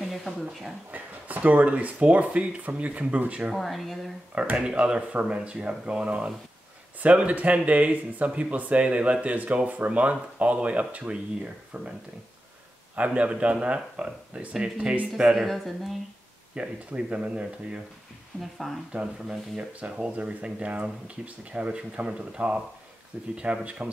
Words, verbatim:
in your kombucha. Store it at least four feet from your kombucha. Or any other. Or any other ferments you have going on. Seven to ten days, and some people say they let theirs go for a month, all the way up to a year fermenting. I've never done that, but they say and it tastes just better. Leave those in there? Yeah, you leave them in there until you. And they're fine. Done fermenting. Yep, so it holds everything down and keeps the cabbage from coming to the top. Because if your cabbage comes